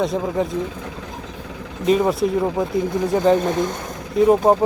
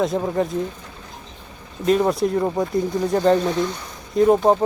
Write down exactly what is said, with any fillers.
अशा प्रकारची दीड वर्षाची रोपं तीन किलोच्या बॅगमधील ही रोपं आपण